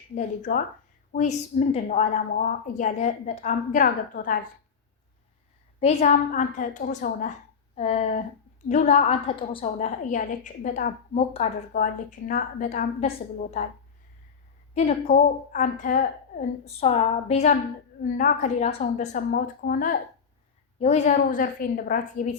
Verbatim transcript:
ለልጇ ወይስ ምንድነው አላማዋ እያለ በጣም ግራ ገብቶታል። ቤዛም አንተ ጥሩ ሰው ነህ ሉላ አንተ ጥሩ ሰው ነህ እያለች በጣም ሞቅ አድርገዋለች እና በጣም ደስ ብሎታል። ግን እኮ አንተ እሷ ቤዛን እና ከሌላ ሰው እንደሰማሁት ከሆነ የወይዘሮ ዘርፌን ንብረት የቤት